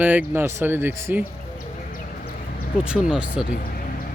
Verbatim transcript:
অনেক নার্সারি দেখছি, প্রচুর নার্সারি।